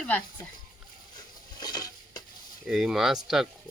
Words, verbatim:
বাচ্চা। এই মাছটা